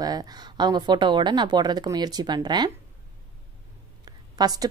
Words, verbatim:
அவங்க ஃபோட்டோவோட நான் போடுறதுக்கு முயற்சி பண்ணுறேன். ஃபஸ்ட்டு